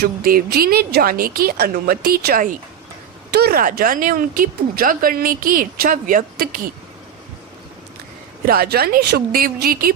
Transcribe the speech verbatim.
सुखदेव जी ने जाने की अनुमति चाही तो राजा ने उनकी पूजा करने की इच्छा व्यक्त की। राजा ने सुखदेव जी की